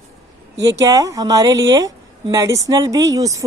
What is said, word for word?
ये क्या है, हमारे लिए मेडिसिनल भी यूजफुल